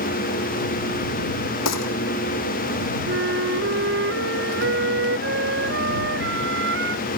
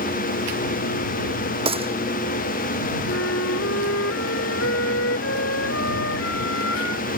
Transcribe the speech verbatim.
(no speech)